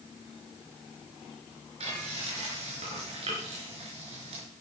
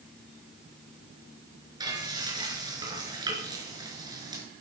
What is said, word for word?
(no speech)